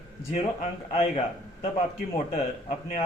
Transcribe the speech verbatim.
zero अंक आएगा तब आपकी मोटर अपने आप